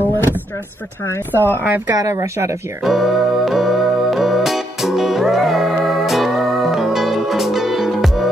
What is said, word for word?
A little stressed for time, so I've got to rush out of here.